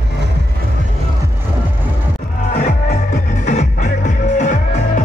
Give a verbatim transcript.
(no speech)